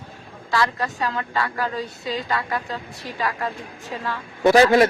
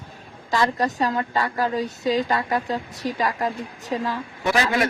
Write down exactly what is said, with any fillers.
তার কাছে আমার টাকা রইছে, টাকা চাচ্ছি, টাকা দিচ্ছে না। কোথায় ফেলে